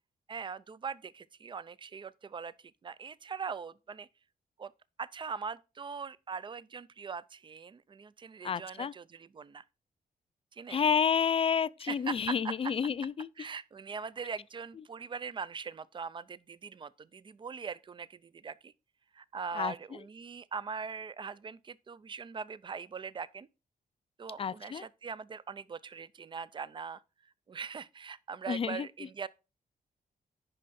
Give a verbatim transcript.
হ্যাঁ, দুবার দেখেছি। অনেক সেই অর্থে বলা ঠিক না। এছাড়াও মানে কত আচ্ছা আমার তো আরো একজন প্রিয় আছেন। উনি হচ্ছেন আচ্ছা। রেজওয়ানা চৌধুরী বন্যা। চিনেন? হ্যাঁ, চিনি। উনি আমাদের একজন পরিবারের মানুষের মতো, আমাদের দিদির মতো। দিদি বলি আরকি উনাকে দিদি ডাকি। আর আচ্ছা, উনি আমার হাসব্যান্ডকে তো ভীষণভাবে ভাই বলে ডাকেন। তো উনার আচ্ছা। সাথে আমাদের অনেক বছরের চেনা জানা। আমরা একবার ইন্ডিয়া